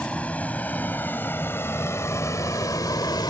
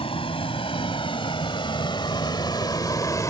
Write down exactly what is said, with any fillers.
(no speech)